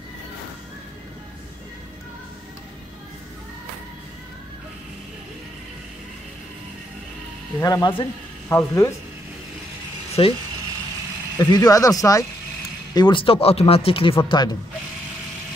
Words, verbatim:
You hear a muzzle? How it's loose? See? If you do other side, it will stop automatically for tiding.